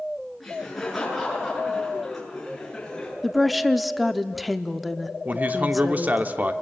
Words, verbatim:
The brushes got entangled in it. When his hunger was satisfied,